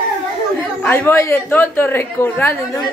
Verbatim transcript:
Aí voi de tonto recordando, non